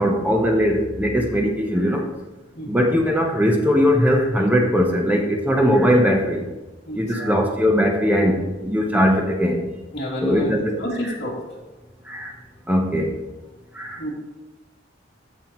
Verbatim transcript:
or all the latest medication, you know, but you cannot restore your health one hundred percent. Like, it's not a mobile battery. You just lost your battery and you charge it again. Yeah, so it doesn't. Okay.